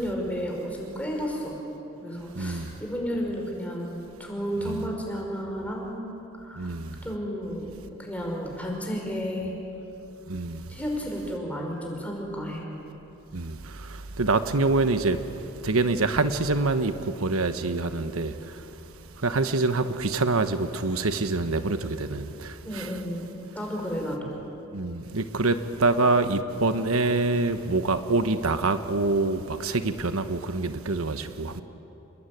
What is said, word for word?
여름에 옷을 꽤 샀어. 그래서 음. 이번 여름에는 그냥 좋은 청바지 하나랑 음. 좀 그냥 단색의 음. 티셔츠를 좀 많이 좀 사볼까 해. 음. 근데 나 같은 경우에는 이제 대개는 이제 한 시즌만 입고 버려야지 하는데 그냥 한 시즌 하고 귀찮아가지고 두세 시즌을 내버려두게 되는. 음, 나도 그래 나도. 음, 그랬다가 이번에 뭐가 올이 나가고 막 색이 변하고 그런 게 느껴져가지고